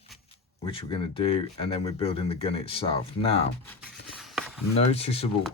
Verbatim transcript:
which we're going to do, and then we're building the gun itself. Now, noticeable